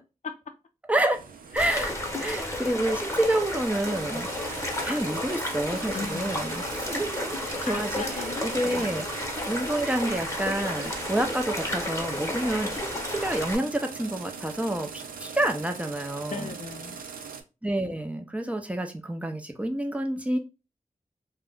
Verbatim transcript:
그리고 식구적으로는 잘 모르겠어요, 사실은. 그래 가지고 이게 운동이라는 게 약간 보약과도 같아서 먹으면 티가 영양제 같은 것 같아서 피 티가 안 나잖아요. 네네. 네. 그래서 제가 지금 건강해지고 있는 건지